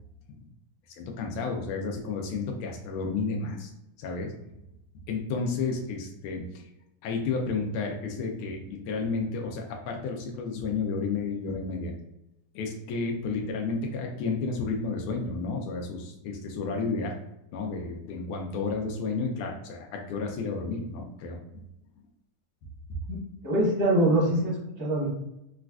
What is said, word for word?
me siento cansado, o sea, es así como siento que hasta dormí de más, ¿sabes? Entonces, este, ahí te iba a preguntar, es de que literalmente, o sea, aparte de los ciclos de sueño de hora y media y hora y media, es que, pues literalmente cada quien tiene su ritmo de sueño, ¿no? O sea, sus, este, su horario ideal, ¿no? De, de en cuanto a horas de sueño y claro, o sea, a qué horas ir a dormir, ¿no? Creo. Te voy a decir algo, no sé si has escuchado